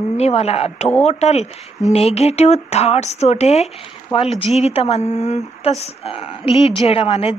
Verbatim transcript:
అన్ని వాళ్ళ total negative thoughts తోటే వాళ్ళు జీవితం అంతా లీడ్ చేయడం అనేది